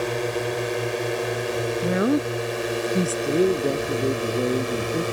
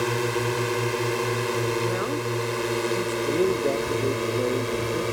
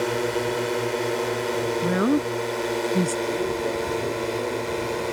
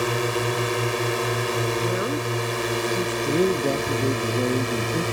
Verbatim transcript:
Well, he stayed yesterday today.